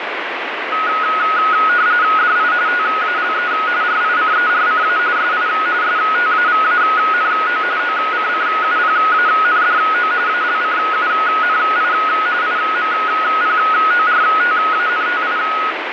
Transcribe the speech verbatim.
(no speech)